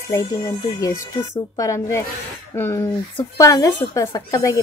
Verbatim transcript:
lighting ಅಂತೂ ಎಷ್ಟು super ಅಂದರೆ ಸೂಪರ್ ಅಂದರೆ ಸೂಪರ್ ಸಕ್ಕತ್ತಾಗಿ